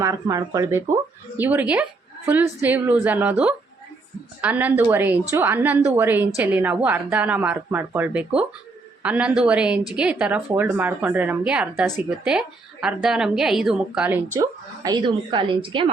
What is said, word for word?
Mark ಮಾಡ್ಕೊಳ್ಬೇಕು. ಇವರಿಗೆ full sleeve loose ಅನ್ನೋದು ಹನ್ನೊಂದೂವರೆ ಇಂಚು. ಹನ್ನೊಂದೂವರೆ ಇಂಚಲ್ಲಿ ನಾವು ಅರ್ಧನ ಮಾರ್ಕ್ ಮಾಡ್ಕೊಳ್ಬೇಕು. ಹನ್ನೊಂದೂವರೆ ಇಂಚಿಗೆ ಈ ಥರ ಫೋಲ್ಡ್ ಮಾಡಿಕೊಂಡ್ರೆ ನಮಗೆ ಅರ್ಧ ಸಿಗುತ್ತೆ. ಅರ್ಧ ನಮಗೆ ಐದು ಮುಕ್ಕಾಲು ಇಂಚು. ಐದು ಮುಕ್ಕಾಲು ಇಂಚಿಗೆ